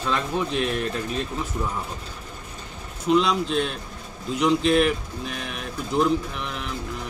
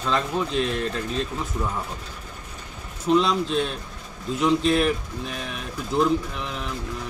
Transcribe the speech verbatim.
আশা রাখবো যে এটা নিয়ে কোনো সুরাহা হবে। শুনলাম যে দুজনকে একটু জোর